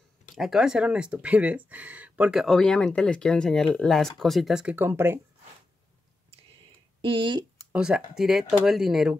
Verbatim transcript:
Acabo de hacer una estupidez, porque obviamente les quiero enseñar las cositas que compré. Y, o sea, tiré todo el dinero